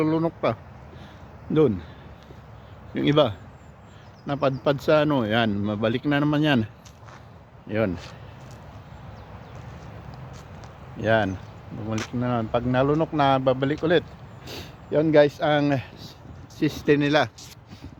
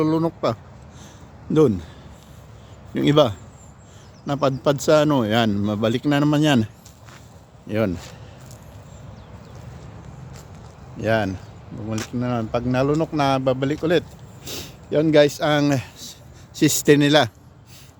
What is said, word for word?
Lunok pa. Doon. Yung iba. Napadpad sa ano. Yan. Mabalik na naman yan. Yun. Yan. Bumalik na naman. Pag nalunok na, babalik ulit. Yan guys ang sister nila.